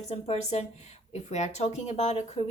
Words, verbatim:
percent. If we are talking about a career